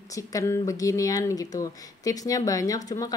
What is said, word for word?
chicken beginian gitu. Tipsnya banyak, cuma